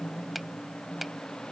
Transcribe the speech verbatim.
(no speech)